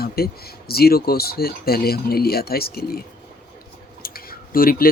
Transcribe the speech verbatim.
यहाँ पे ज़ीरो को उससे पहले हमने लिया था इसके लिए। To replace